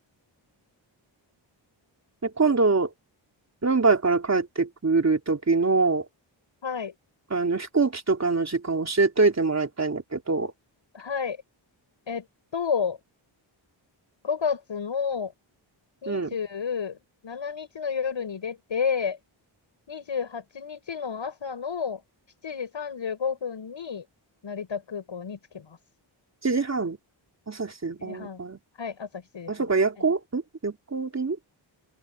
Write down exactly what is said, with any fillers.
で、今度、ムンバイから帰ってくる時の、はい。あの、飛行機とかの時間教えといてもらいたいんだけど、はい。えっと、ごがつのうん、にじゅうしちにちの夜に出て、にじゅうはちにちの朝のしちじさんじゅうごふんに成田空港に着きます。しちじはん、朝しちじ、7時半。あ、はい、朝7あ、そうか、時半。夜はい。行、ん夜行便